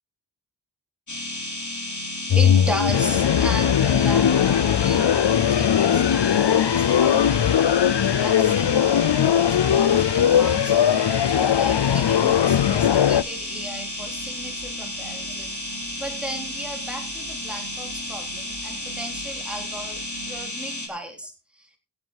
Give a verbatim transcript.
It does, and the lack of real famous roles has significantly reduced advanced like even sophisticated A I for signature comparison. But then we are back to the black box problem and potential algorithmic bias.